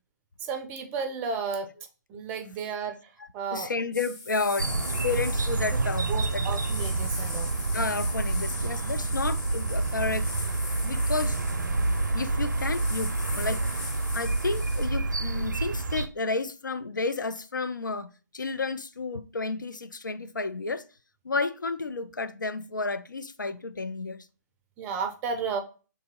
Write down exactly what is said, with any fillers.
Some people uh, like they are uh, send their uh, parents to that uh, host center, orphanages and all. uh, orphanages. Yes, that's not uh, correct, because if you can, you like, I think you, mm, since they raise from raise us from uh, children's to twenty six twenty five years, why can't you look at them for at least five to ten years? Yeah, after uh,